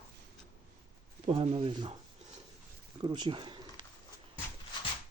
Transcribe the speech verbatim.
Погано видно. Коротше,